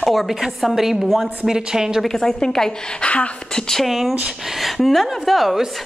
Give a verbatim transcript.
or because somebody wants me to change, or because I think I have to change. None of those